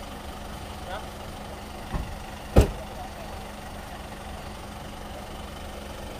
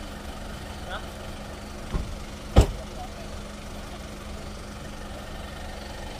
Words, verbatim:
(no speech)